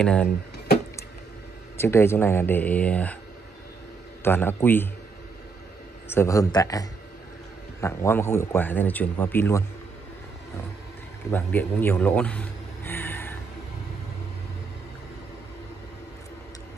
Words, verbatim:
Đây là trước đây chỗ này là để toàn ắc quy rơi vào hầm tạ, nặng quá mà không hiệu quả nên là chuyển qua pin luôn. Đó. Cái bảng điện cũng nhiều lỗ này.